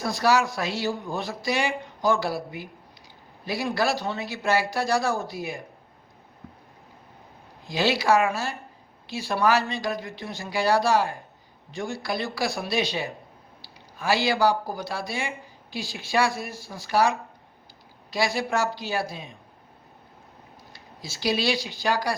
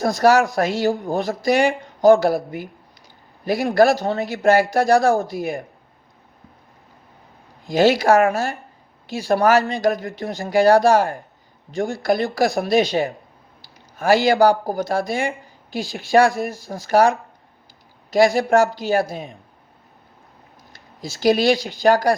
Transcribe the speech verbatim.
संस्कार सही हो सकते हैं और गलत भी, लेकिन गलत होने की प्रायिकता ज़्यादा होती है। यही कारण है कि समाज में गलत व्यक्तियों की संख्या ज़्यादा है, जो कि कलयुग का संदेश है। आइए अब आपको बताते हैं कि शिक्षा से संस्कार कैसे प्राप्त किए जाते हैं। इसके लिए शिक्षा का